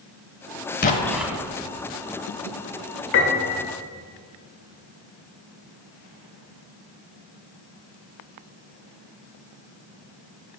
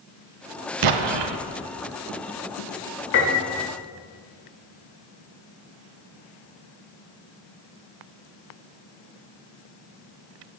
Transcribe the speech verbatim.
(no speech)